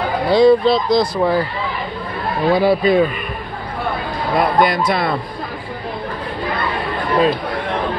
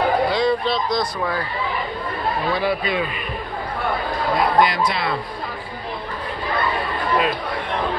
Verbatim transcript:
moved up this way and went up here. About damn time. Dude.